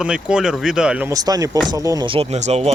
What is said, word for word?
Чорний колір в ідеальному стані, по салону жодних зауважень.